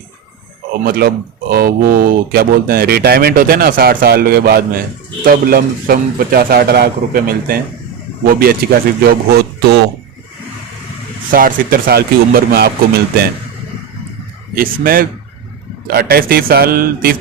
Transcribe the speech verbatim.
मतलब वो क्या बोलते हैं रिटायरमेंट होते हैं ना साठ साल के बाद में, तब लमसम पचास साठ लाख रुपए मिलते हैं, वो भी अच्छी खासी जॉब हो तो साठ सत्तर साल की उम्र में आपको मिलते हैं। इसमें अट्ठाईस तीस साल तीस